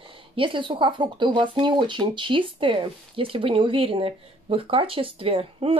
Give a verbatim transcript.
Если сухофрукты у вас не очень чистые, если вы не уверены в их качестве, ну,